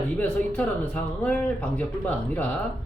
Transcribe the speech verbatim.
입에서 이탈하는 상황을 방지할 뿐만 아니라